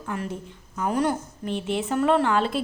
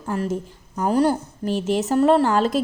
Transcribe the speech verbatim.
అంది. అవును, మీ దేశంలో నాలుక